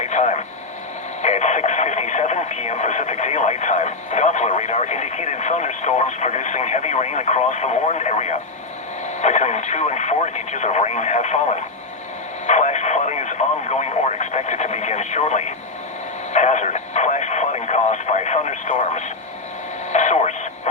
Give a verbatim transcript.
Time. At six fifty-seven p m Pacific Daylight Time, Doppler radar indicated thunderstorms producing heavy rain across the warned area. Between two and four inches of rain have fallen. Flash flooding is ongoing or expected to begin shortly. Hazard: flash flooding caused by thunderstorms. Source: